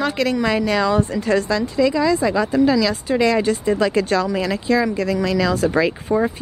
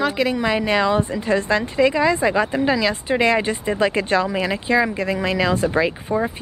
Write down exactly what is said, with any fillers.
Not getting my nails and toes done today, guys. I got them done yesterday. I just did like a gel manicure. I'm giving my nails a break for a few